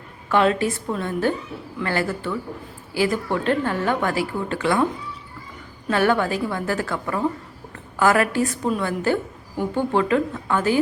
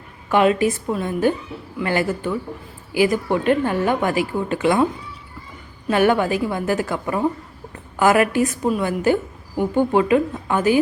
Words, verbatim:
கால் teaspoon வந்து மிளகுத்தூள் இது போட்டு நல்லா வதக்கி விட்டுக்கலாம். நல்லா வதக்கி வந்ததுக்கப்புறம் அரை டீஸ்பூன் வந்து உப்பு போட்டு அதையும்